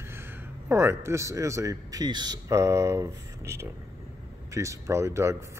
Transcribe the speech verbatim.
All right, this is a piece of, just a piece of probably dug